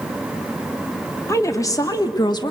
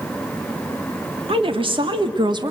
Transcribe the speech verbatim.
I never saw you girls work.